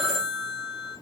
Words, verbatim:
(no speech)